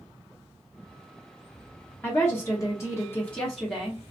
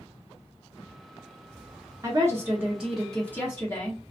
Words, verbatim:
I registered their deed of gift yesterday.